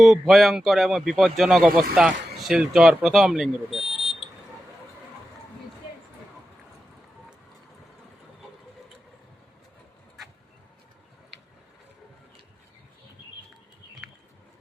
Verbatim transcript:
খুব ভয়ঙ্কর এবং বিপজ্জনক অবস্থা শিলচর প্রথম লিঙ্ক রোডে।